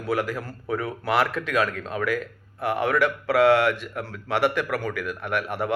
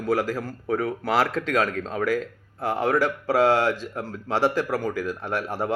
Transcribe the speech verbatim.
പ്പോൾ അദ്ദേഹം ഒരു മാർക്കറ്റ് കാണുകയും അവിടെ അവരുടെ മതത്തെ പ്രൊമോട്ട് ചെയ്തത് അതായത് അഥവാ